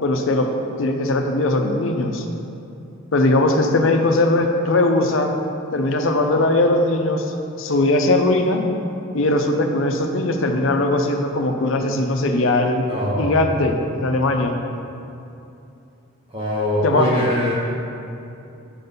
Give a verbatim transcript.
pues los que tienen que ser atendidos son los niños. Pues digamos que este médico se re rehúsa, termina salvando la vida de los niños, su vida se arruina y resulta que con estos niños termina luego siendo como que un asesino serial no. gigante en Alemania. Oh, ¿Qué más?